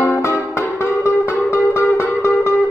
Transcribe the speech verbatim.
(no speech)